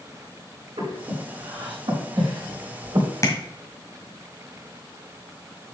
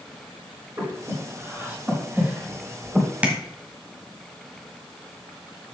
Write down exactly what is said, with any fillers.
(no speech)